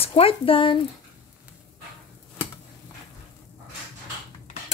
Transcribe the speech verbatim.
It's quite done.